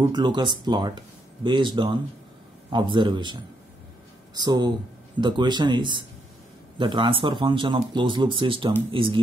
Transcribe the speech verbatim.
root locus plot based on observation. So the question is, the transfer function of closed loop system is given